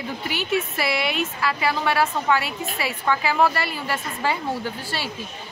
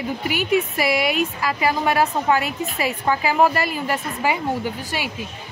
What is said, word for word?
Do trinta e seis até a numeração quarenta e seis, qualquer modelinho dessas bermudas, viu, gente?